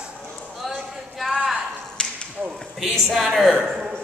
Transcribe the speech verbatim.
Peace on earth.